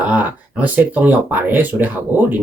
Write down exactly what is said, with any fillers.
ဒါနောက်ဆက်သုံးယောက်ပါတယ်ဆိုတဲ့ဟာကိုဒီ